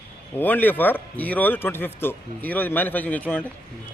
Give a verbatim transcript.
Only for ఈరోజు twenty fifth ఈరోజు manufacturing చూడండి.